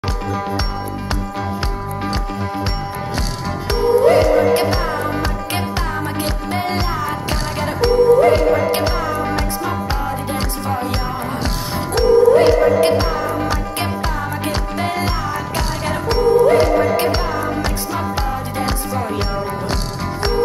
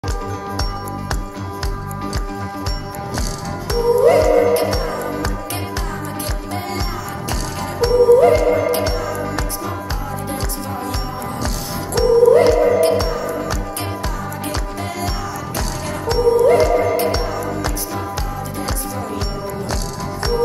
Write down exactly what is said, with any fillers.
For you.